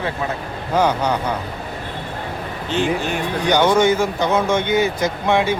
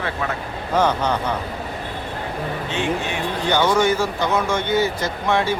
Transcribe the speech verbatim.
ಹಾಂ ಹಾಂ ಹಾಂ ಈಗ ಅವರು ಇದನ್ನು ತಗೊಂಡೋಗಿ ಚೆಕ್ ಮಾಡಿ